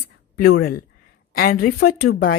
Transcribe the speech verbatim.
plural and referred to by